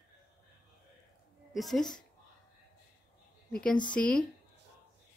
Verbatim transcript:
This is, we can see